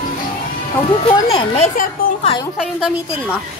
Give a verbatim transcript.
Huwag mo kunin. May cellphone ka. Yung sa'yo gamitin mo.